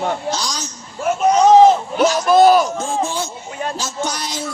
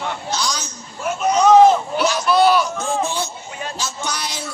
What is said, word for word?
Ha? Bobo! Bobo! Bobo! Nag-file